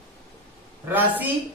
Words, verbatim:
राशि